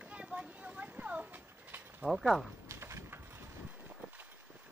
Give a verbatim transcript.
हो का?